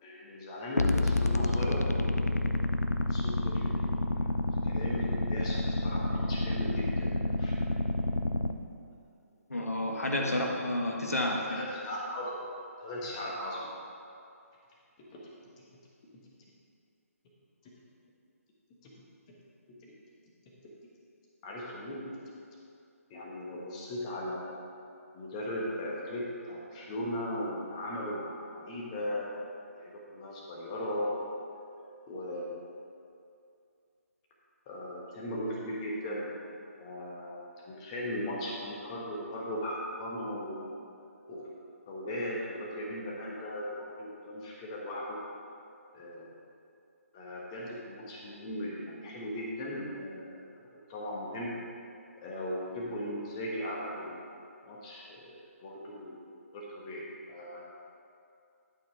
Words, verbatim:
les araignées, c'est un peu entre l'autre. Sauf que tu تتكلم الناس ما تعرفش تعمل ايه. حدث بصراحة نزاع. غير شعار عظيم. عارف تقول يعني لو بصيت على مدرب فليك بتاع برشلونة واللي عمله مع اللعيبة اللعيبة كلها صغيرة وبتعمل مجهود كبير جدا. انت متخيل ان الماتش كان كر وكر وحرفنة و- وفاولات والواد يمين جمال ده برضه عنده مشكلة لوحده. آه، فبجد كان ماتش مهم يعني حلو جدا. آه، طبعا مهم. آه، وبيبو انزاجي عمل ماتش آه، برضه غير طبيعي.